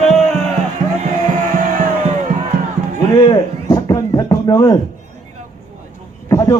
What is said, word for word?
우리 착한 대통령을 가족